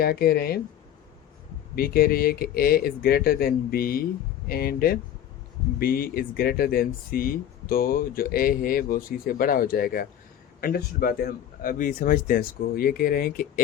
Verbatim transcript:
क्या कह रहे हैं, बी कह रही है कि A is greater than B and B is greater than सी, तो जो ए है वो सी से बड़ा हो जाएगा। अंडरस्टूड बात है, हम अभी समझते हैं इसको। ये कह रहे हैं कि